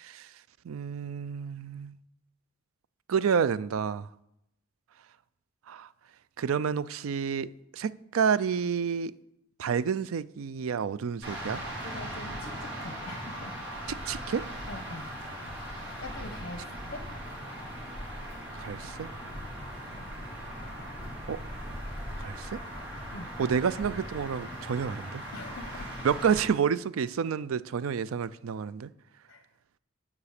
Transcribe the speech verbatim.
음, 끓여야 된다. 그러면 혹시 색깔이 밝은 색이야, 어두운 색이야? 그냥 좀 칙칙해. 칙칙해? 어, 어. 약간 갈색? 갈색? 어? 갈색? 어, 내가 생각했던 거랑 전혀 다른데? 몇 가지 머릿속에 있었는데 전혀 예상을 빗나가는데?